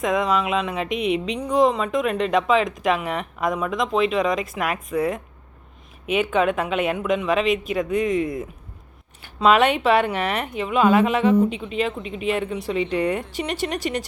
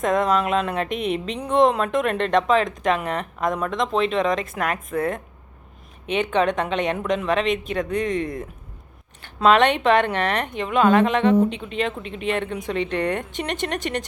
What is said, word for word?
எதாவது வாங்கலான்னுங்காட்டி பிங்கோ மட்டும் ரெண்டு டப்பா எடுத்துட்டாங்க. அது மட்டும் தான் போயிட்டு வர வரைக்கும் ஸ்நாக்ஸு. ஏற்காடு தங்களை அன்புடன் வரவேற்கிறது. மலை பாருங்கள் எவ்வளோ அழகழகாக குட்டி குட்டியாக குட்டி குட்டியாக இருக்குதுன்னு சொல்லிட்டு சின்ன சின்ன சின்ன